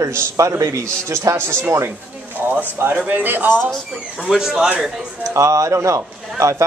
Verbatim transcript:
There's spider babies just hatched this morning. All spider babies? They all. From which spider? Uh, I don't know. I found